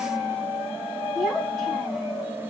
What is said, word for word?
Your turn.